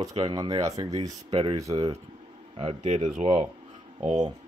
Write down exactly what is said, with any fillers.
what's going on there. I think these batteries are, are dead as well, or